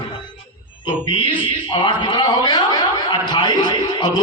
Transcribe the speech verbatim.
तो बीस आठ कितना हो गया, अट्ठाईस और